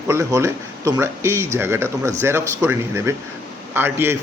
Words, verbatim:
করলে হলে তোমরা এই জায়গাটা তোমরা জেরক্স করে নিয়ে নেবে আরটিআই